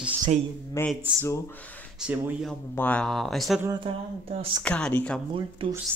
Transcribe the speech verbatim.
sei e mezzo se vogliamo, ma è stata un'Atalanta scarica, molto